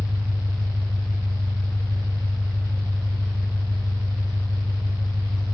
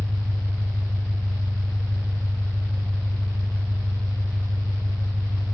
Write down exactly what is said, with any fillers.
(no speech)